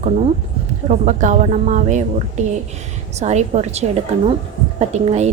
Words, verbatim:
இருக்கணும். ரொம்ப கவனமாகவே உருட்டி சாரி பொரித்து எடுக்கணும். பார்த்திங்களா?